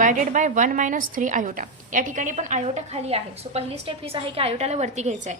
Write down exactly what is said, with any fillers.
Divided by one minus three iota. या ठिकाणी पण आयोटा खाली आहे. सो पहिली स्टेप हीच आहे की आयोटाला वरती घ्यायचं आहे.